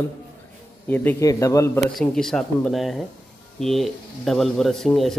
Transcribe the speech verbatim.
ये देखिए double brushing के साथ में बनाया है। ये डबल ब्रशिंग ऐसे